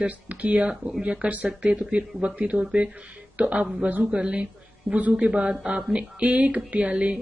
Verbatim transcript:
किया या कर सकते तो फिर वक्ती तौर पे तो आप वजू कर लें। वजू के बाद आपने एक प्याले